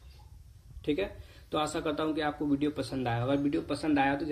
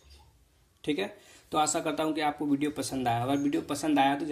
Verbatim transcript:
ठीक है। तो आशा करता हूँ कि आपको वीडियो पसंद आया। अगर वीडियो पसंद आया तो